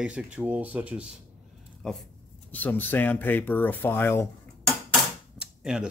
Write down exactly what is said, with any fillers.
Basic tools such as a, some sandpaper, a file, and a